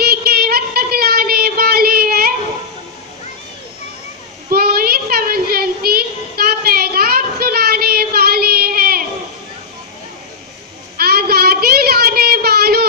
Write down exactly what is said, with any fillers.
के हद तक लाने वाले हैं, वो ही समंजसी का पैगाम सुनाने वाले हैं। आजादी लाने वालों